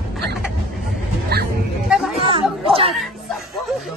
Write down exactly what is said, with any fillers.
拜拜。